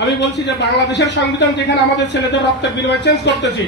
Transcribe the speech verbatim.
আমি বলছি যে বাংলাদেশের সংবিধান যেখানে আমাদের ছেলেদের রক্তের বিনিময়ে চেঞ্জ করতেছি,